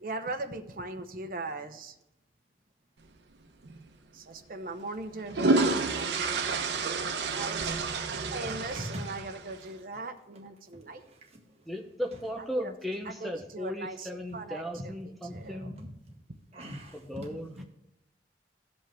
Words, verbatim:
Yeah, I'd rather be playing with you guys. So I spend my morning doing paying this, and then I gotta go do that, and then tonight. Did the photo of game says forty-seven thousand something for gold?